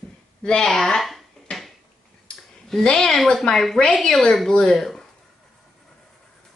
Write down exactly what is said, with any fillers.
that. Then with my regular blue,